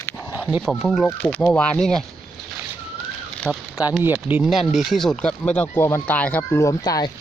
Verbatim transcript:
นี่ผมเพิ่งลกปลูกเมื่อวานนี่ไงครับการเหยียบดินแน่นดีที่สุดครับไม่ต้องกลัวมันตายครับหลวมตาย